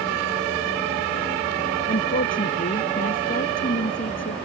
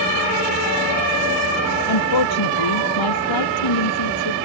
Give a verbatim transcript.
Unfortunately, my slight tendency to